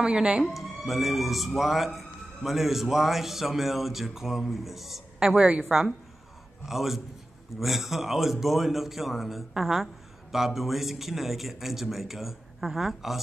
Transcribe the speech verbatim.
Tell me your name. My name is Y. My name is Y. Shamel Jaquan Rivas. And where are you from? I was, I was born in North Carolina. Uh huh. But I've been raised in Connecticut and Jamaica. Uh huh.